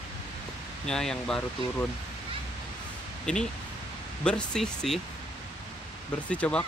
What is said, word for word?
yang baru turun. Ini bersih sih, bersih. Coba